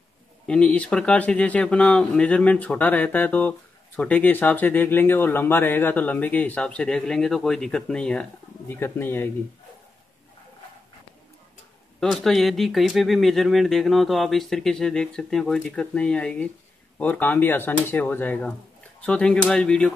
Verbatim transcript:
यानी इस प्रकार से जैसे अपना मेजरमेंट छोटा रहता है तो छोटे के हिसाब से देख लेंगे और लंबा रहेगा तो लंबे के हिसाब से देख लेंगे, तो कोई दिक्कत नहीं है दिक्कत नहीं आएगी। दोस्तों यदि कहीं पे भी मेजरमेंट देखना हो तो आप इस तरीके से देख सकते हैं, कोई दिक्कत नहीं आएगी और काम भी आसानी से हो जाएगा। So thank you guys, video